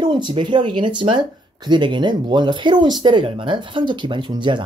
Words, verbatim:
새로운 지배 효력이긴 했지만 그들에게는 무언가 새로운 시대를 열 만한 사상적 기반이 존재하지 않았다.